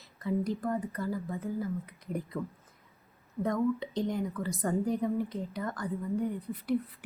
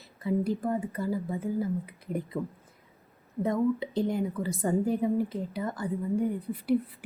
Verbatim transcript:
கண்டிப்பாக அதுக்கான பதில் நமக்கு கிடைக்கும். டவுட் இல்லை எனக்கு ஒரு சந்தேகம்னு கேட்டால் அது வந்து ஃபிஃப்டி ஃபிஃப்டி